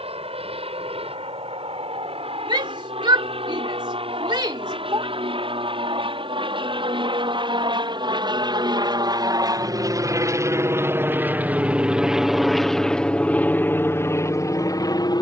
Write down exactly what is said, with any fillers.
Mister Penis, please point me.